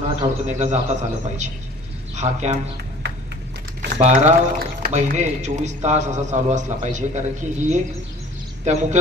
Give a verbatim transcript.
आठवड्यातून एकदा जाताच आलं पाहिजे. हा कॅम्प बारा महिने चोवीस तास असा चालू असला पाहिजे, कारण की ही एक त्या मुख्य